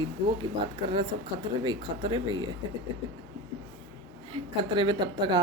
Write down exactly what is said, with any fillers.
गो की बात कर रहे हैं सब खतरे पे खतरे पे ही है खतरे में तब तक